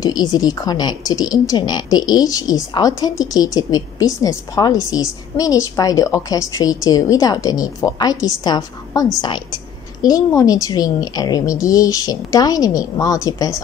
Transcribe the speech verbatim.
to easily connect to the internet. The edge is authenticated with business policies managed by the orchestrator without the need for I T staff on site. Link monitoring and remediation. Dynamic multipath